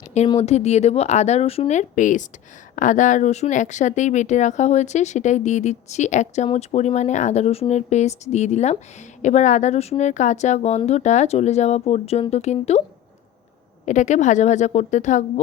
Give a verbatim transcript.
এর মধ্যে দিয়ে দেব আদা রসুনের পেস্ট। আদা আর রসুন একসাথেই বেটে রাখা হয়েছে, সেটাই দিয়ে দিচ্ছি। এক চামচ পরিমাণে আদা রসুনের পেস্ট দিয়ে দিলাম। এবার আদা রসুনের কাঁচা গন্ধটা চলে যাওয়া পর্যন্ত কিন্তু এটাকে ভাজা ভাজা করতে থাকবো।